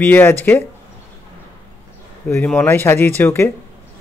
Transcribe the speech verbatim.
বিয়ে আজকে, ওই যে মনাই সাজিয়েছে ওকে।